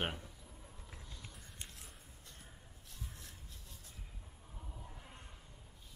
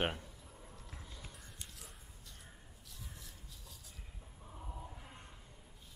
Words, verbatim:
Yeah.